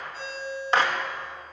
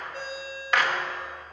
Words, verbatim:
(no speech)